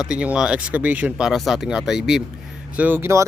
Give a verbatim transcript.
natin yung uh, excavation para sa ating uh, tie beam. So ginawa